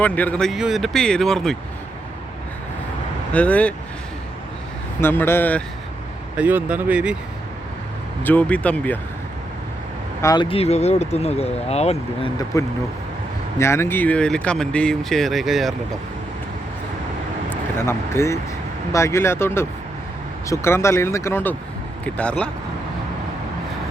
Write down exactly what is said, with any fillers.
വണ്ടി എടുക്കണം. അയ്യോ ഇതിൻ്റെ പേര് മറന്നുപോയി. അതായത് നമ്മുടെ അയ്യോ എന്താണ് പേര്, ജോബി തമ്പിയ ആൾ ഗീവ് അവേ കൊടുത്തു നോക്കുക ആ വണ്ടി. എൻ്റെ പൊന്നോ, ഞാനും ഗീവ് അവേയിൽ കമൻറ്റ് ചെയ്യും ഷെയർ ഒക്കെ ചെയ്യാറുണ്ട് കേട്ടോ. പിന്നെ നമുക്ക് ഭാഗ്യമില്ലാത്തതുകൊണ്ടും ശുക്രൻ തലയിൽ നിൽക്കണോണ്ടും കിട്ടാറില്ല.